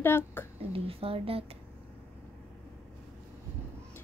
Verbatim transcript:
duck. D for duck.